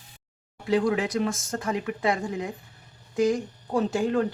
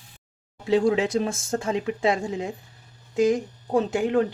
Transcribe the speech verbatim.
आपले हुरड्याचे मस्त थालीपीठ तयार झालेले आहेत. ते कोणत्याही लोणच्या